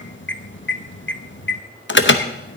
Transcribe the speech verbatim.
(no speech)